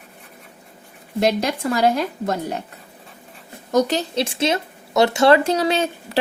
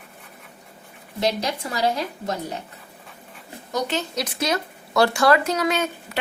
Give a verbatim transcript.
Bed depth हमारा है one lakh. Okay, it's clear. और थर्ड थिंग हमें